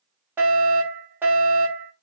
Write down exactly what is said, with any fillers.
(no speech)